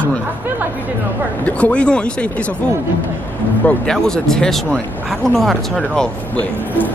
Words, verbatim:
run. I feel like you did it on purpose. Where you going? You say get some food. Bro, that was a test run. I don't know how to turn it off, but